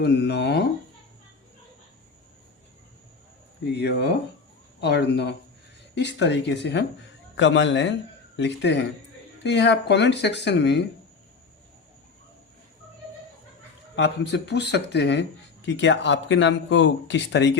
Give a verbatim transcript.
न य और न, इस तरीके से हम कमल नयन लिखते हैं। तो यह आप कमेंट सेक्शन में आप हमसे पूछ सकते हैं कि क्या आपके नाम को किस तरीके